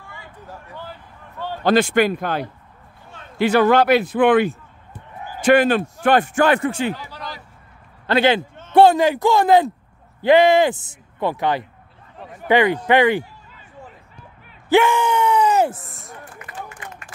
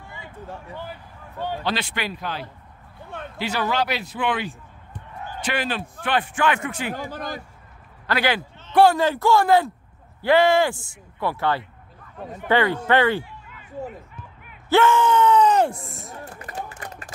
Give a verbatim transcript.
On the spin, Kai. These are rapids, Rory. Turn them. Drive, drive, Cooksey. And again. Go on then, go on then. Yes. Go on, Kai. Berry, Berry. Yes!